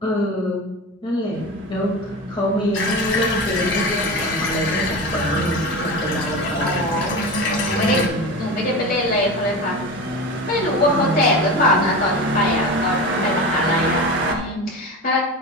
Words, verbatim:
เออ นั่นแหละ แล้วเขามีนั่งเล่นเกมให้ด้วย ทำอะไรด้วยกันก่อนหน้านี้ เหมือนกับเราอะ อ๋อ หนูไม่ได้ หนูไม่ได้ไปเล่นอะไรเขาเลยค่ะ ไม่รู้ว่าเขาแจกหรือเปล่านะ ตอนที่ไปอะ ตอนไปมหาลัยอะ อืม ถ้า